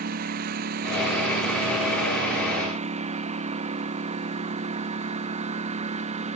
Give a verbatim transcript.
(no speech)